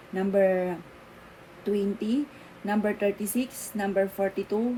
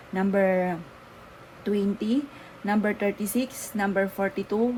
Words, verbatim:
number twenty, number thirty-six, number forty-two,